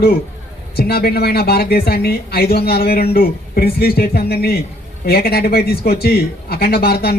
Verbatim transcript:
చిన్న భిన్నమైన భారతదేశాన్ని ఐదు వందల అరవై రెండు ప్రిన్స్లీ స్టేట్స్ అందరినీ ఏకతాటిపై తీసుకొచ్చి అఖండ భారతాన్ని